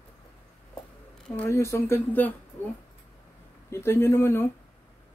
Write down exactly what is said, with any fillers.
Ayos, ang ganda. Oh. Kita nyo naman, oh.